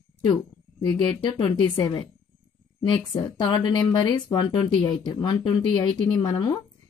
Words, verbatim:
two. We get twenty-seven. Next, third number is one twenty-eight. one twenty-eight ni manamu